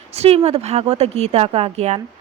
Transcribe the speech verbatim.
श्रीमद्भागवत गीता का ज्ञान